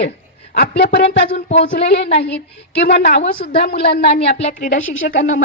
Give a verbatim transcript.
आपल्यापर्यंत अजून पोहोचलेले नाहीत किंवा नावं सुद्धा मुलांना आणि आपल्या क्रीडा शिक्षकांना